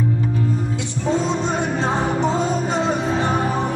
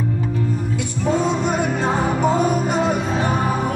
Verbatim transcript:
It's over now, over now.